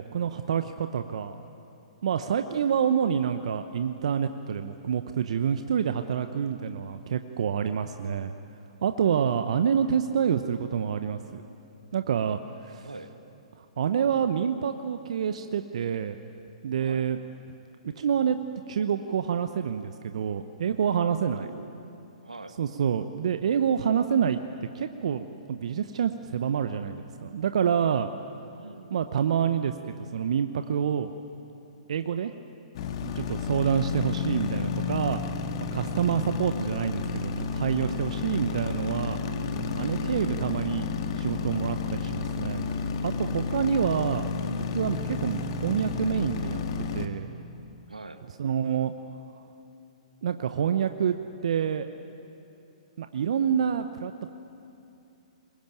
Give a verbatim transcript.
僕の働き方か、まあ最近は主になんかインターネットで黙々と自分一人で働くみたいなのは結構ありますね。あとは姉の手伝いをすることもあります。なんか姉は民泊を経営してて、でうちの姉って中国語を話せるんですけど英語は話せない。そうそうで英語を話せないって結構ビジネスチャンス狭まるじゃないですか。だからまあたまにですけどその民泊を英語でちょっと相談してほしいみたいなとか、カスタマーサポートじゃないんですけど対応してほしいみたいなのはあの経由でたまに仕事をもらったりしますね。あと他には僕は結構翻訳メインでやってて、そのなんか翻訳ってまあいろんなプラット